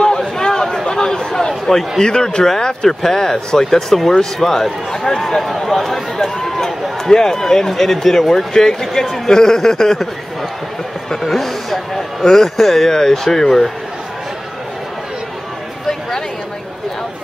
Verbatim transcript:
Like, either draft or pass. Like, that's the worst spot. Yeah, and, and it did it work, Jake? Yeah, sure you were. He's like running and like out.